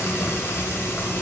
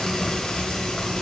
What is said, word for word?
(no speech)